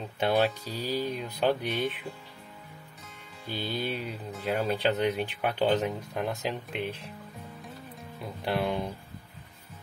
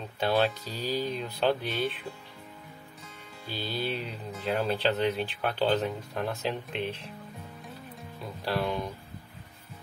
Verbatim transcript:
Então aqui eu só deixo e geralmente às vezes vinte e quatro horas ainda está nascendo peixe. Então